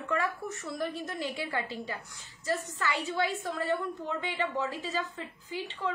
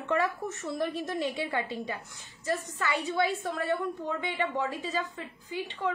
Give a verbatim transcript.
করা, খুব সুন্দর কিন্তু নেকের কাটিংটা। জাস্ট সাইজ ওয়াইজ তোমরা যখন পরবে এটা বডিতে যা ফিট ফিট করবে